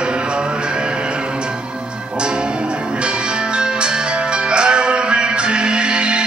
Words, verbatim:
(no speech)